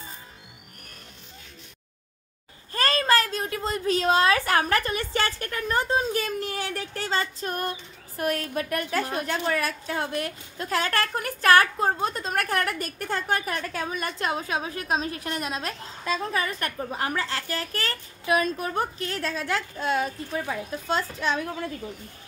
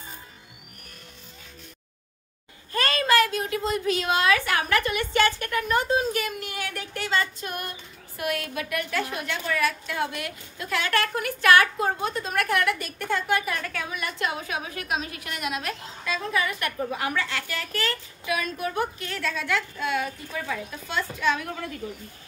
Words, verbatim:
Beautiful viewers, আমরা চলে এসেছি আজকে একটা নতুন গেম নিয়ে, দেখতেই পাচ্ছ। সো এই বাটলটা সোজা করে রাখতে হবে। তো খেলাটা এখনই স্টার্ট করব, তো তোমরা খেলাটা দেখতে থাকো আর খেলাটা কেমন লাগছে অবশ্যই অবশ্যই কমেন্ট সেকশনে জানাবে। তো এখন খেলাটা স্টার্ট করব, আমরা একে একে টার্ন করব, কে দেখা যাক কি করে পারে। তো ফার্স্ট আমি করবো না, তুই করবি।